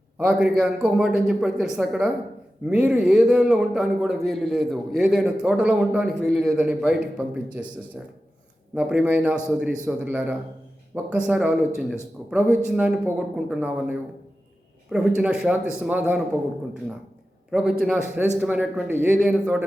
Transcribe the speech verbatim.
ఆఖరిగా ఇంకొక మాట ఏం చెప్పాడు తెలుసా అక్కడ, మీరు ఏదైనా ఉండటానికి కూడా వీలు లేదు, ఏదైనా తోటలో ఉండటానికి వీలు లేదని బయటికి పంపించేసేసాడు. నా ప్రియమైన సోదరి సోదరులారా, ఒక్కసారి ఆలోచన చేసుకో. ప్రభు ఇచ్చిన దాన్ని పోగొట్టుకుంటున్నావా నువ్వు? ప్రభు ఇచ్చిన శాంతి సమాధానం పోగొట్టుకుంటున్నావు. ప్రభు ఇచ్చిన శ్రేష్టమైనటువంటి ఏదైనా తోట